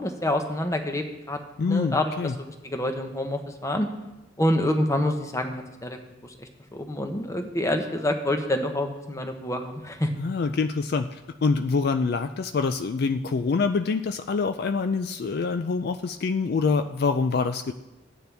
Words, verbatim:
ist sehr auseinandergelebt, grad, ne, Hm, dadurch, dass okay. so wichtige Leute im Homeoffice waren. Und irgendwann muss ich sagen, hat sich da der Fokus echt verschoben und irgendwie ehrlich gesagt wollte ich dann doch auch 'n bisschen meine Ruhe haben. Ah, okay, interessant. Und woran lag das? War das wegen Corona bedingt, dass alle auf einmal in dieses, äh, ja, in Homeoffice gingen oder warum war das ge